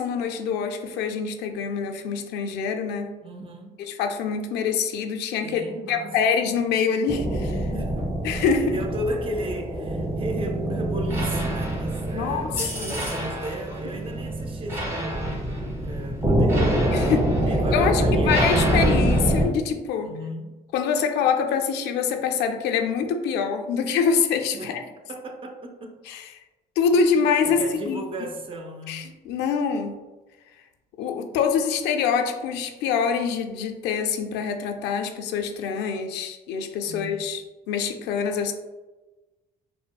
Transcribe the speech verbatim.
na noite do Oscar foi a gente ter ganho o melhor filme estrangeiro, né? Uhum. E de fato foi muito merecido. Tinha aquele tinha Pérez no meio ali. Deu todo aquele reboliço. Nossa, eu ainda nem assisti. Eu acho que vale a experiência de tipo, uhum. quando você coloca pra assistir, você percebe que ele é muito pior do que você espera. Tudo demais assim. Divulgação, né? Não. O, todos os estereótipos piores de, de ter, assim, pra retratar as pessoas trans e as pessoas mexicanas. As...